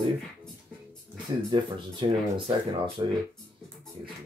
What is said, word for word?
See? You see the difference between them in a second. I'll show you.